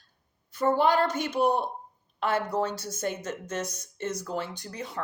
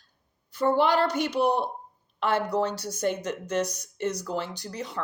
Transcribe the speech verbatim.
For water people, I'm going to say that this is going to be harmful.